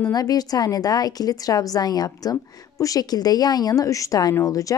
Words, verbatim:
Yanına bir tane daha ikili trabzan yaptım. Bu şekilde yan yana üç tane olacak.